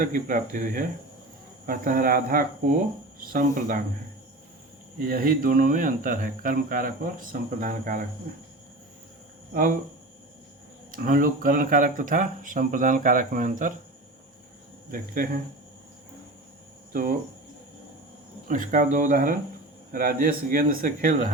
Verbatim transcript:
की प्राप्ति हुई है, अतः राधा को संप्रदान है। यही दोनों में अंतर है, कर्म कारक और संप्रदान कारक में। अब हम लोग करण कारक तथा संप्रदान कारक में अंतर देखते हैं। तो इसका दो उदाहरण, राजेश गेंद से खेल रहा